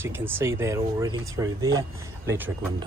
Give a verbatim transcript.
You can see that already through there, electric window.